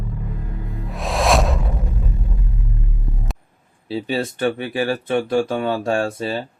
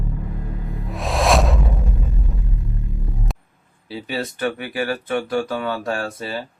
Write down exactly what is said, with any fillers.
EPS টপিকের চোদ্দতম অধ্যায় আছে